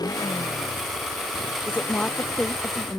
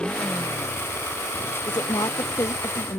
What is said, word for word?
Is it not the fate of the